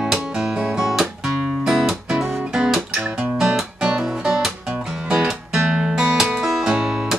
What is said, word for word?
(no speech)